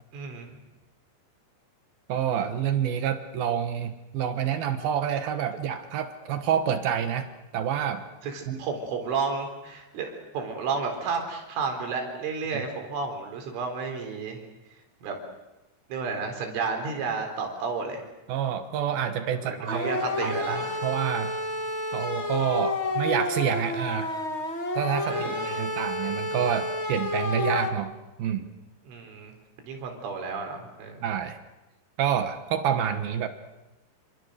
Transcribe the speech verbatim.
อืมก็เรื่องนี้ก็ลองลองไปแนะนำพ่อก็ได้ถ้าแบบอยากถ้าถ้าพ่อเปิดใจนะแต่ว่าศึกผมผมลองเรียผมลองแบบทาบทามดูแลวเรื่อยๆผมพ่อผมรู้สึกว่าไม่มีแบบเรียกว่าอะไรนะสัญญาณที่จะตอบโต้เลยก็ก็อาจจะเป็นสไตเหมือนเขาล์มีอคติไปละเพราะว่าเขาก็ไม่อยากเสี่ยงอ่ะอ่าทัศนคติอะไรอืมต่างๆเนี่ยมันก็เปลี่ยนแปลงได้ยากเนาะอืม อืมยิ่งคนโตแล้วอะเนาะเออใช่ก็ก็ประมาณนี้แบบ